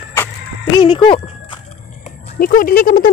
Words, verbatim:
Pergi Niku. Niku dili ka